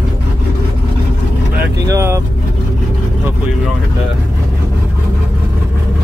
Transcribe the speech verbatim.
Backing up. Hopefully we don't hit that.